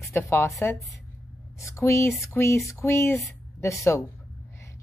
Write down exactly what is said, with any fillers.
the faucets. Squeeze, squeeze, squeeze the soap.